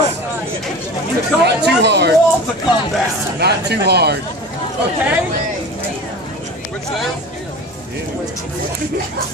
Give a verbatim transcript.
Not too hard. To come down. Not too hard. Okay? Which that? Yeah.